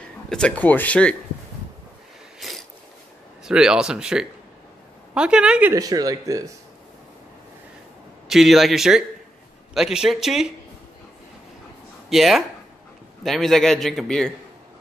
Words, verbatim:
It's a cool shirt. It's a really awesome shirt. Why can't I get a shirt like this? Chewy, do you like your shirt? Like your shirt, Chewy? Yeah? That means I gotta drink a beer.